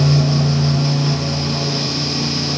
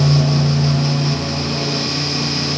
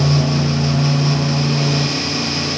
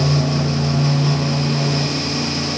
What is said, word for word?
(no speech)